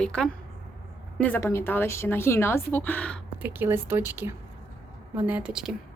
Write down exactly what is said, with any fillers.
Не запам'ятала ще на її назву. Такі листочки, монеточки.